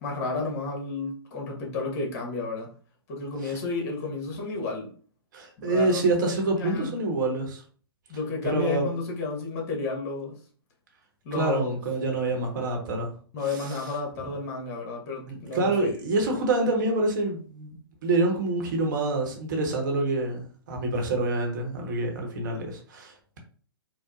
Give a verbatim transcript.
más rara nomás al- con respecto a lo que cambia, ¿verdad? Porque el comienzo y el comienzo son igual. Eh, sí, Raro. hasta cierto punto son iguales. Lo que cambia es cuando Pero, se quedaron sin material los, claro, los, cuando ya no había más para adaptar. no había más nada para adaptar del manga, ¿verdad? Pero digamos Claro, que, y eso justamente a mí me parece, le dieron como un giro más interesante a lo que, a mi parecer, obviamente, a lo que al final es.